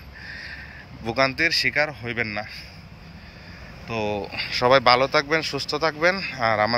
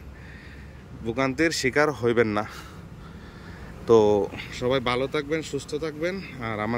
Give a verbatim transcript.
ভোগান্তির শিকার হইবেন না। তো সবাই ভালো থাকবেন, সুস্থ থাকবেন। আর আমার